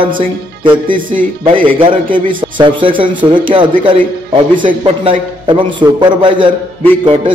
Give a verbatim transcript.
सिंह तैंतीस बाई एगार के बी सबसेक्शन सुरक्षा अधिकारी अभिषेक पट्टनायक एवं सुपरवाइजर बी कोटेश्वर